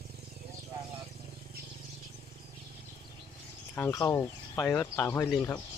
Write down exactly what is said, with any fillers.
ทางเข้าไปวัดป่าห้วยลิงครับ